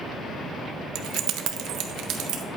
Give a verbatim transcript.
(no speech)